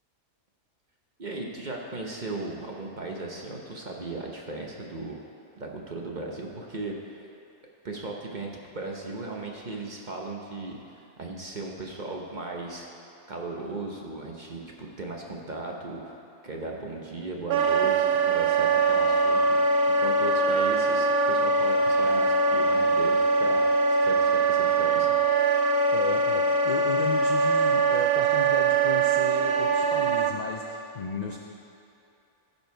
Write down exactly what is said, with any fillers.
E aí, tu já conheceu algum país assim, ó? Tu sabia a diferença do, da cultura do Brasil? Porque o pessoal que vem aqui pro Brasil, realmente eles falam de a gente ser um pessoal mais caloroso, a gente, tipo, ter mais contato, quer dar bom dia, boa noite, conversar, trocar um assunto. Enquanto outros países, o pessoal fala que o pessoal é mais frio, mais na deles. Já, já percebeu essa diferença? É, é. Eu ainda não tive é, oportunidade de conhecer outros países, mas meus